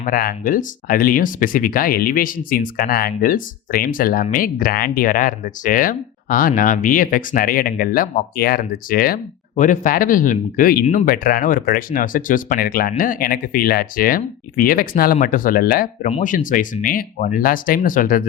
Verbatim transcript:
Camera angles, அதுலேயும் ஸ்பெசிஃபிக்காக elevation சீன்ஸ்க்கான angles, frames எல்லாமே கிராண்டியராக இருந்துச்சு. ஆனால் விஎஃப்எக்ஸ் நிறைய இடங்களில் மொக்கையாக இருந்துச்சு. ஒரு ஃபேர்வெல் ஃபிலிமுக்கு இன்னும் பெட்டரான ஒரு ப்ரொடக்ஷன் ஹவுஸை சூஸ் பண்ணியிருக்கலான்னு எனக்கு ஃபீல் ஆச்சு. விஎஃப்எக்ஸ்னால மட்டும் சொல்லலை, ப்ரொமோஷன்ஸ் வைஸுமே ஒன் லாஸ்ட் டைம்னு சொல்கிறது